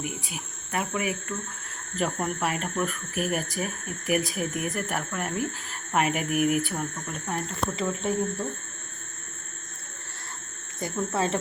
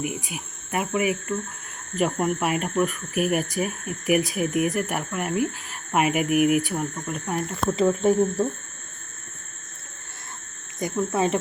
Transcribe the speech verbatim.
দিয়েছি। তারপরে একটু যখন পানিটা পুরো শুকিয়ে গেছে, তেল ছেড়ে দিয়েছে, তারপরে আমি পানিটা দিয়ে দিয়েছি অল্প করে। পানিটা ফুটে উঠলে কিন্তু দেখুন পানিটা